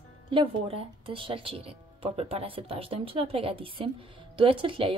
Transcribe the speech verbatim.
lëvore të shalqirit. Por përpara se të vazhdojmë që ta përgatisim, duhet që të lejoj